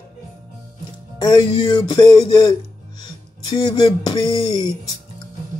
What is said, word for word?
and you played it to the beat.